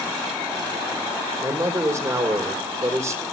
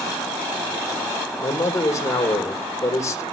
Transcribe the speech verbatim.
My mother is now old, but is